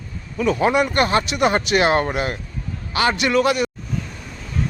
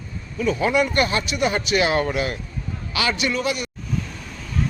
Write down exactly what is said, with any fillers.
Horn হাঁটছে তো হাঁটছে আবার। আর যে লোক আছে